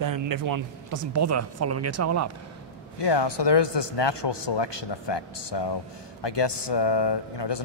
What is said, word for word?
then everyone doesn't bother following it all up. Yeah, so there is this natural selection effect. So I guess uh, you know, it doesn't